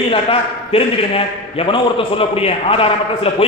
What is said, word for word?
இல்லாட்டா தெரிஞ்சுக்கிடுங்க. எவனோ ஒருத்தர் சொல்லக்கூடிய ஆதாரமற்ற சில